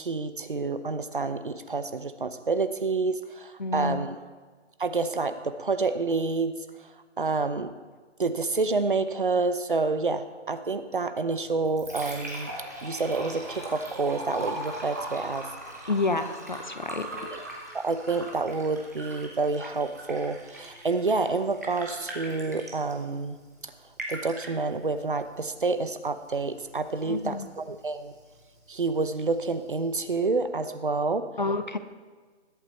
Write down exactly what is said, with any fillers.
key to understand each person's responsibilities. Mm. Um, I guess like the project leads, um, the decision makers. So yeah, I think that initial, um, you said it was a kickoff call. Is that what you referred to it as? Yes, that's right. I think that would be very helpful. And yeah, in regards to um, the document with like the status updates, I believe mm-hmm. that's something he was looking into as well. Oh, okay.